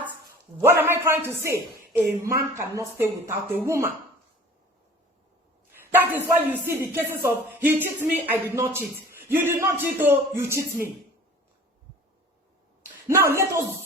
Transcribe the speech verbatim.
What am I trying to say? A man cannot stay without a woman. That is why you see the cases of, he cheated me, I did not cheat. You did not cheat, oh, you cheat me. Now let us